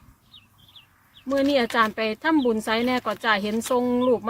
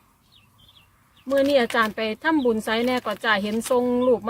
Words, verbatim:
เมื่อนี้อาจารย์ไปทำบุญไซแน่ก็จะเห็นทรงรูป